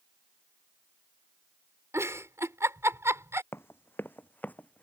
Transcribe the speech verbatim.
(no speech)